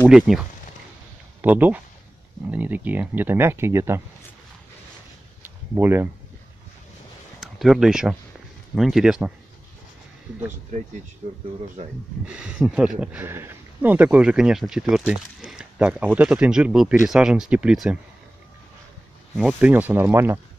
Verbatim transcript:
у летних плодов. Они такие где-то мягкие, где-то более твердые еще. Ну, интересно. Тут даже третий, четвертый урожай. Ну, он такой уже, конечно, четвертый. Так, а вот этот инжир был пересажен с теплицы. Вот принялся нормально.